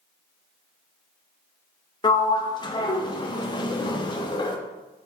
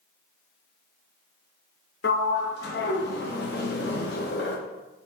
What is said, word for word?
(no speech)